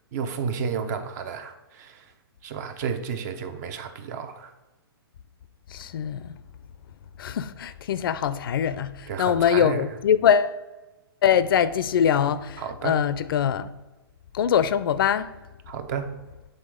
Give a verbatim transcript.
又奉献又干嘛的，是吧？这这些就没啥必要了。是，听起来好残忍啊。对，很那我们有残忍。机会再继续聊，好的，呃，这个工作生活吧。好的。